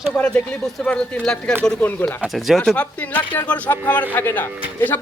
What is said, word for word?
দেখলেই বুঝতে পারবে তিন লাখ টাকার গরু কোনগুলা। আচ্ছা, যেহেতু সব তিন লাখ টাকার গরু সব খামারে থাকে না, এসব